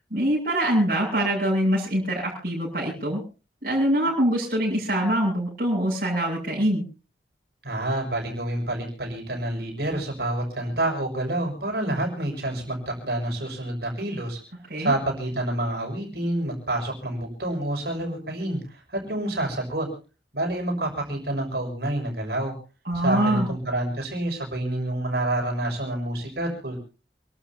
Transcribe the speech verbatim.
May paraan ba para gawing mas interaktibo pa ito? Lalo na nga kung gusto ring isama ang butong o salawikain. Ah, bali gawing palit-palitan ng lider sa bawat kanta o galaw para lahat may chance magtakda ng susunod na kilos sa Okay? pagitan ng mga awitin, magpasok ng bugtong o salawikain at yung sasagot. Bali magpapakita ng kaugnay na galaw. Sa Ah, ganitong paraan kasi sabay ninyong nararanasan ng musika at